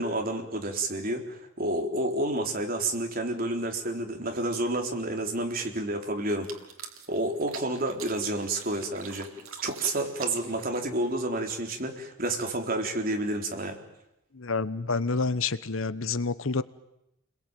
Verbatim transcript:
o adam o dersi veriyor. O, o olmasaydı aslında kendi bölüm derslerinde de ne kadar zorlansam da en azından bir şekilde yapabiliyorum. O, o konuda biraz canım sıkılıyor sadece. Çok fazla matematik olduğu zaman için içine biraz kafam karışıyor diyebilirim sana ya. Ya bende de aynı şekilde ya. Bizim okulda